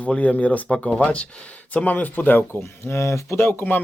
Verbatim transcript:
Pozwoliłem je rozpakować. Co mamy w pudełku? W pudełku mamy